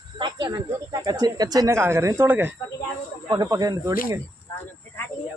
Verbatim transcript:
कच्चे कच्चे न का करें तोड़ के पके पके तोड़ेंगे।